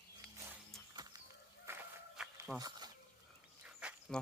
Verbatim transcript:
Bak.